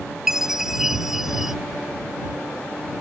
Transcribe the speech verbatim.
(no speech)